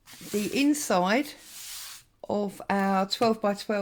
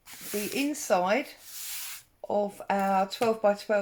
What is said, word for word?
the inside of our twelve by twelve